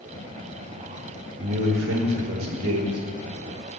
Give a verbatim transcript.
Nearly finished, but some games.